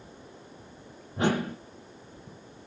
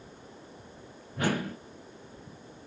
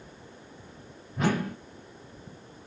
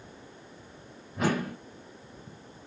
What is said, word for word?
(no speech)